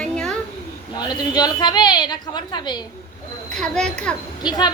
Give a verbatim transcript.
না তুমি জল খাবে না খাবার খাবে? খাবে খাবে কি খাবে?